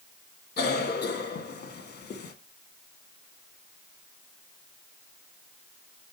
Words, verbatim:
(no speech)